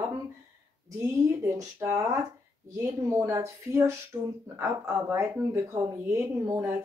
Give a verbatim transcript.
haben, die den Staat jeden Monat vier Stunden abarbeiten, bekommen jeden Monat